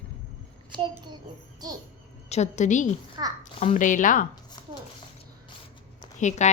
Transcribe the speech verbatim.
छत्री, अमरेला, हे काय